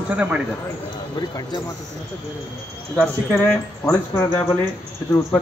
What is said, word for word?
ಘೋಷಣೆ ಮಾಡಿದ್ದಾರೆ. ಬರೀ ಕಡ್ಜೆ ಮಾತ್ರ ಇದು ಅರಸೀಕೆರೆ ಹೊಳಲ್ಕೆರೆ ಡ್ಯಾಮಲ್ಲಿ ಇದ್ರ ಉತ್ಪತ್ತಿ